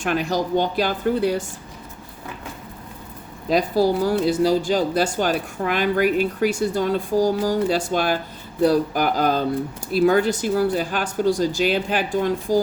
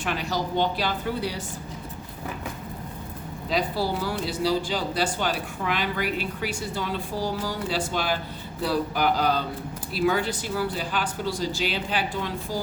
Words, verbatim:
Trying to help walk y'all through this. That full moon is no joke. That's why the crime rate increases during the full moon. That's why the uh, um, emergency rooms at hospitals are jam-packed during the full